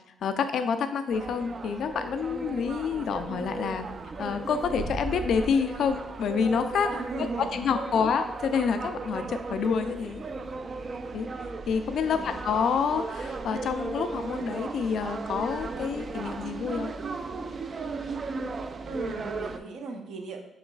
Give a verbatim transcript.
Ờ, các em có thắc mắc gì không? Thì các bạn vẫn lý đỏ hỏi lại là "Ờ, cô có thể cho em biết đề thi không?" Bởi vì nó khác với quá trình học quá, cho nên là các bạn hỏi chậm, hỏi đùa như thế. Đấy, thì không biết lớp bạn có ờ, trong lúc học môn đấy thì, ờ, có cái kỷ niệm gì vui không? Ừm, mình nghĩ là kỷ niệm